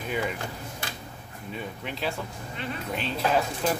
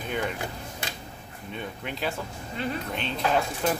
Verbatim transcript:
Here at New Greencastle? Mm-hmm. Greencastle.